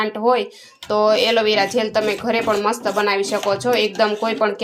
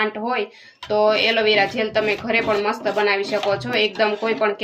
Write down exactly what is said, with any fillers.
plant હોય તો aloe vera gel તમે ઘરે પણ મસ્ત બનાવી શકો છો, એકદમ કોઈ પણ